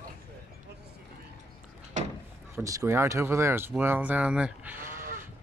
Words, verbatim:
We're just going out over there as well down there.